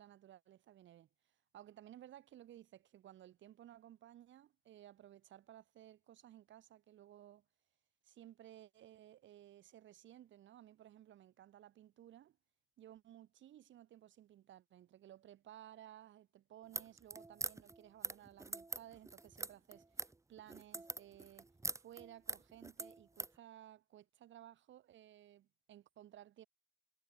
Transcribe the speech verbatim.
la naturaleza viene bien. Aunque también es verdad que lo que dices, que cuando el tiempo nos acompaña, eh, aprovechar para hacer cosas en casa que luego siempre eh, eh, se resienten, ¿no? A mí, por ejemplo, me encanta la pintura. Llevo muchísimo tiempo sin pintar, entre que lo preparas, eh, te pones, luego también no quieres abandonar a las amistades, entonces siempre haces planes eh, fuera con gente y cuesta, cuesta trabajo eh, encontrar tiempo